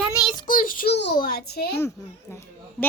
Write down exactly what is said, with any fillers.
এখানে স্কুল শুও আছে।